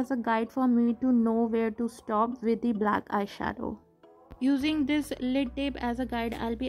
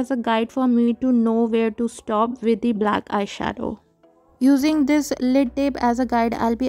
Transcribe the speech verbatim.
as a guide for me to know where to stop with the black eyeshadow. Using this lid tip as a guide, I'll be